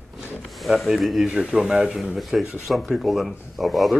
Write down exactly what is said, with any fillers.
That may be easier to imagine in the case of some people than of others.